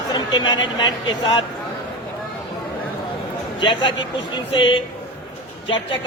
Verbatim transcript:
आश्रम के मैनेजमेंट के साथ जैसा कि कुछ दिन से चर्चा